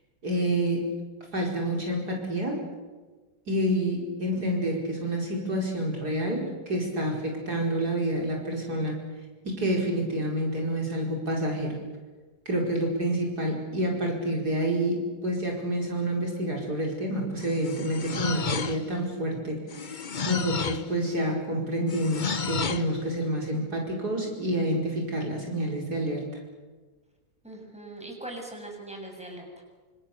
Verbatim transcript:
Eh, falta mucha empatía y entender que es una situación real que está afectando la vida de la persona y que definitivamente no es algo pasajero. Creo que es lo principal y a partir de ahí, pues ya comienza uno a investigar sobre el tema, pues evidentemente con una pérdida tan fuerte, nosotros pues ya comprendimos que tenemos que ser más empáticos y identificar las señales de alerta. Ujú. ¿Y cuáles son las señales de alerta?